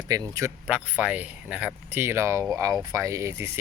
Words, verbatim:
เป็นชุดปลั๊กไฟนะครับที่เราเอาไฟ เอ ซี ซี